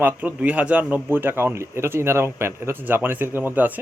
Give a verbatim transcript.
মাত্র দুই হাজার নব্বই টাকা অনলি। এটা হচ্ছে ইনার এবং প্যান্ট, এটা হচ্ছে জাপানি সিল্কের মধ্যে আছে।